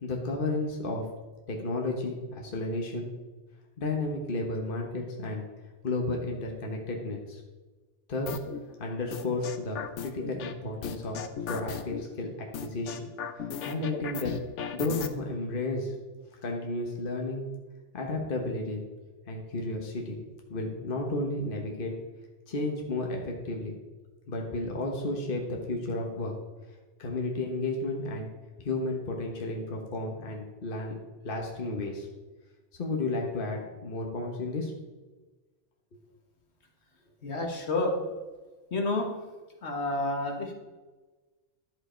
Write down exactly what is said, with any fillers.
The coverings of technology, acceleration, dynamic labor markets, and global interconnectedness thus underscores the critical importance of proactive skill acquisition, highlighting that those who embrace continuous learning, adaptability, and curiosity will not only navigate change more effectively but will also shape the future of work, community engagement, and human potential in profound and lan- lasting ways. So, would you like to add more points in this? Yeah, sure. You know, uh, if